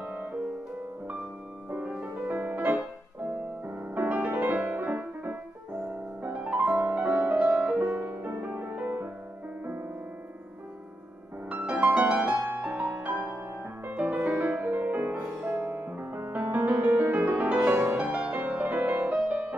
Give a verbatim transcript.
(no speech)